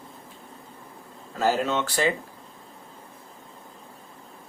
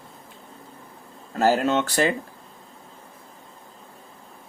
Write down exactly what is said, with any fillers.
and iron oxide